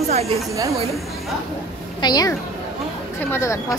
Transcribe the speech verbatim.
Dài về gì đấy mới lúc. Kayak, kayak mau dengan